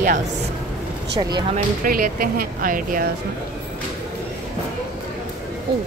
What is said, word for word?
Ideas. चलिए हम entry लेते हैं आइडियाज़ में। ओह